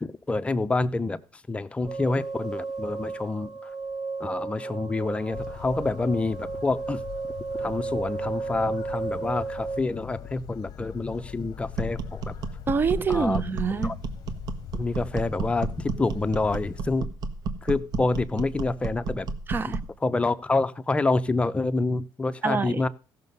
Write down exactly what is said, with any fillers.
เปิดให้หมู่บ้านเป็นแบบแหล่งท่องเที่ยวให้คนแบบเออมาชมเอ่อมาชมวิวอะไรเงี้ยเขาก็แบบว่ามีแบบพวกทำสวนทำฟาร์มทำแบบว่าคาเฟ่เนาะแบบให้คนแบบเออมาลองชิมกาแฟของแบบโอ้ยจริงเอ่อเหรอคะมีกาแฟแบบว่าที่ปลูกบนดอยซึ่งคือปกติผมไม่กินกาแฟนะแต่แบบค่ะพอไปลองเขาเขาให้ลองชิมแบบเออมันรสอชาติร่อยดีมาก